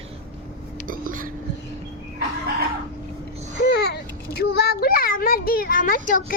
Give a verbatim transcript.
ধোঁয়াগুলো আমার আমার চোখে